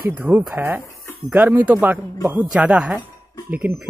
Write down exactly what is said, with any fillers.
की धूप है, गर्मी तो बहुत ज़्यादा है, लेकिन